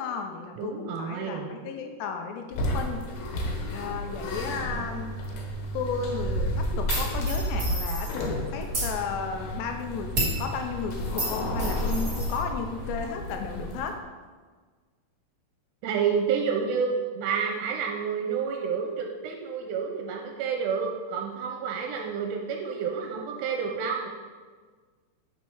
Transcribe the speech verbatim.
không? Vậy là Phương cũng phải làm mấy cái giấy tờ để đi chứng minh. À, vậy à, tour người pháp luật có có giới hạn là tour được phép uh, bao nhiêu người, có bao nhiêu người phụ không, hay là không có như kê hết là đều được hết? Thì ví dụ như bà phải là người nuôi dưỡng, trực tiếp nuôi dưỡng thì bà mới kê được, còn không phải là người trực tiếp nuôi dưỡng là không có kê được đâu.